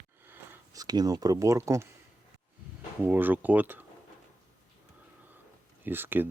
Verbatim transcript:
Скинув приборку, ввожу код і скидаю.